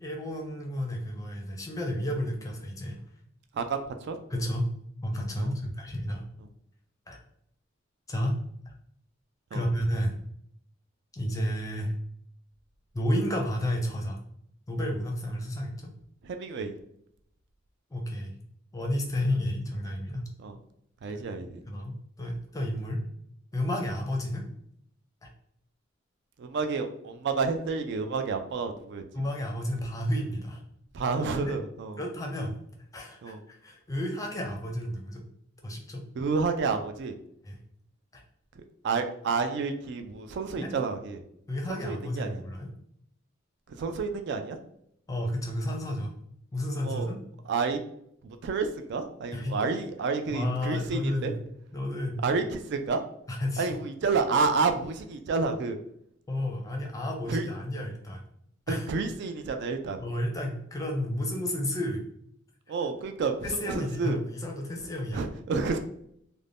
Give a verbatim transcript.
일본군의 그거에 이제 신변의 위협을 느껴서 이제 아간파천? 그쵸? 원파천 정답입니다. 자, 그러면은 이제 노인과 바다의 저자 노벨 문학상을 수상했죠. 헤밍웨이. 오케이. 어니스트 헤밍웨이 정답입니다. 어, 알지 알지. 그럼 또, 또 인물. 음악의 아버지는? 음악의 엄마가 핸델이게 음악의 아빠가 누구였지? 음악의 아버지는 바흐입니다. 바흐. 어. 그렇다면 어. 의학의 아버지는 누구죠? 더 쉽죠? 의학의 아버지? 네. 그 알, 아일키 뭐 선수 있잖아. 네? 의학의 아버지는 몰라요? 그 선수 있는 게 아니야? 어 그쵸, 그 선수죠. 무슨 선수죠? 어, 아이 뭐 테레스인가? 아니 뭐 아리 아리 그 아, 그리스인인데? 너는 아리키스인가? 아니 뭐 있잖아. 아 아 무식이 있잖아. 그 어 아니 아 무식이 그, 아니야 일단. 그리스인이잖아 일단. 어 일단 그런 무슨 무슨 스. 어 그러니까 테스형이 이상도 테스형이야.